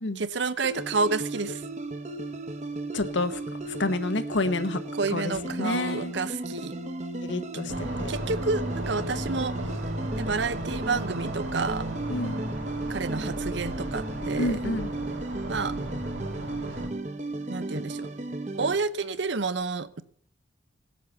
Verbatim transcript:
うん、結論から言うと顔が好きです。ちょっと深めのね、濃いめの顔ですよね。濃いめの顔が好き。ピリッとして結局なんか私も、ね、バラエティ番組とか、うん、彼の発言とかって、うんうん、まあなんて言うんでしょう、公に出るもの